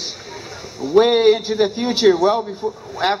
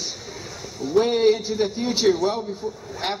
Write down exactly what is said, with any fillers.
way into the future, well before, after